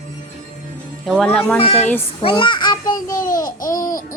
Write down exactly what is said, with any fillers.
Kaya wala man kay isko. Wala apple dili. Eh,